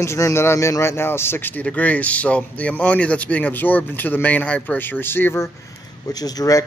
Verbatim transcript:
engine room that I'm in right now is sixty degrees, so the ammonia that's being absorbed into the main high pressure receiver, which is direct